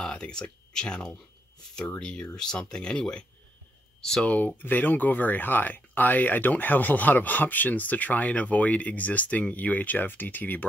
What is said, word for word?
Uh, I think it's like channel thirty or something anyway. So they don't go very high. I, I don't have a lot of options to try and avoid existing U H F D T V